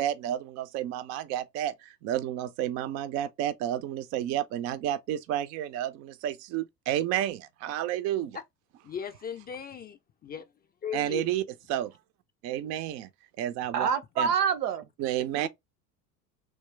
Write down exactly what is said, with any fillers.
that. And the other one gonna say, Mama, I got that. The other one gonna say, Mama, I got that. The other one to say, yep, and I got this right here. And the other one to say, amen. Hallelujah. Yes, indeed. Yes, indeed. And it is so. Amen. As I walk Our Father. Amen.